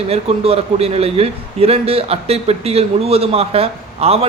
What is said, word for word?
மேற்கொண்டு வரக்கூடிய நிலையில் இரண்டு அட்டை பெட்டிகள் முழுவதுமாக ஆவண